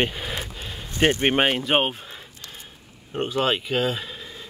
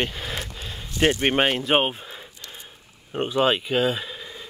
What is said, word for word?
dead remains of, it looks like uh,